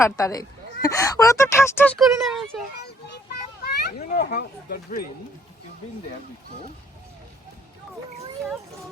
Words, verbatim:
আর তারেক ওরা তো ঠাস ঠাস করে নেমেছে। You know how the dream, you've been there before.